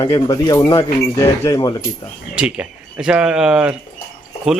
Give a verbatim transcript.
ਕਿ ਵਧੀਆ ਉਹਨਾਂ ਕਿ ਜਾਇਜ਼ ਜਾਇਜ਼ ਮੁੱਲ ਕੀਤਾ। ਠੀਕ ਹੈ। ਅੱਛਾ, ਖੁੱਲ